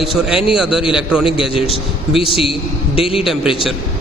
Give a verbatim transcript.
or any other electronic gadgets, we see daily temperature.